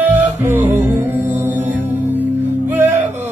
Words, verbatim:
Oh.